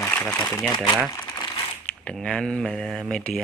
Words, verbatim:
Nah, salah satunya adalah dengan media